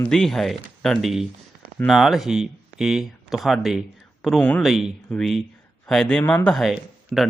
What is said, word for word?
ਹੁੰਦੀ ਹੈ ਢੰਡੀ। ਨਾਲ ਹੀ ਇਹ ਤੁਹਾਡੇ ਭਰੂਣ ਲਈ ਵੀ ਫਾਇਦੇਮੰਦ ਹੈ ਢੰਡੀ।